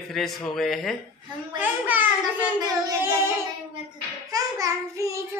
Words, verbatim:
Fresh हो गए हैं।